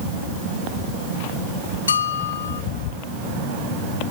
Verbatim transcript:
(no speech)